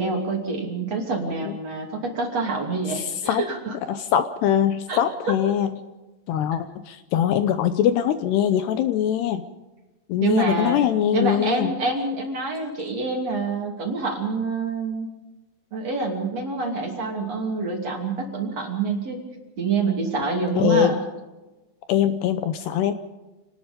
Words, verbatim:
Nghe một câu chuyện cắm sừng nào mà có cái có có hậu như vậy? Sốc, sốc ha, sốc ha. Trời ơi, trời ơi, em gọi chị để nói chị nghe vậy thôi đó nha. Nhưng nghe mà, mà nói nghe nhưng mà em em em nói chị với em là cẩn thận, ý là mấy mối quan hệ sau đàn ông lựa chọn một cách cẩn thận nha, chứ chị nghe mà chị sợ nhiều quá. Em em còn sợ em